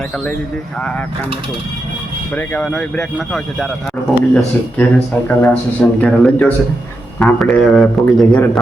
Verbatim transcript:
cycle લઈ લીધી આ કામ હતું બ્રેક હવે નવી બ્રેક નખાવ છે ત્યારે પોગી જશે ઘેરે સાયકલ આશીષ ઘેરે લઈ જશે આપણે પોગી જાય ઘેરે